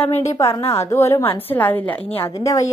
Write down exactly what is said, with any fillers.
വേണ്ടി പറഞ്ഞാൽ അതുപോലും മനസ്സിലാവില്ല. ഇനി അതിന്റെ വയ്യ